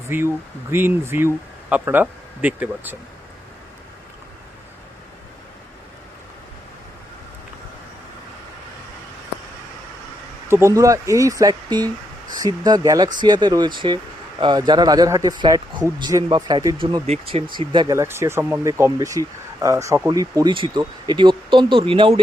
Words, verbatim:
View, green view আপনারা দেখতে পাচ্ছেন। তো বন্ধুরা, এই ফ্ল্যাটটি সিদ্ধা গ্যালাক্সিয়াতে রয়েছে। যারা রাজারহাটে ফ্ল্যাট খুঁজছেন বা ফ্ল্যাটের জন্য দেখছেন, সিদ্ধা গ্যালাক্সিয়া সম্বন্ধে কম বেশি সকলেই পরিচিত। এটি অত্যন্ত রিনাউড